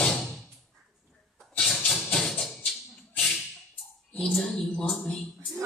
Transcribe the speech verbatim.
You know you want me.